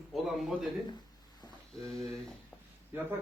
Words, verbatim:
olan modelin e, yatak